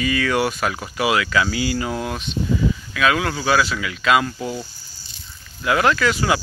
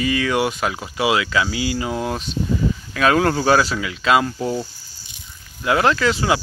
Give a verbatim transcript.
ríos, al costado de caminos, en algunos lugares en el campo. La verdad que es una